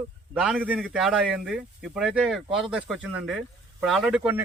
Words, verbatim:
దానికి దీనికి తేడా ఏంది? ఇప్పుడైతే కోత దశకు వచ్చిందండి. ఇప్పుడు ఆల్రెడీ కొన్ని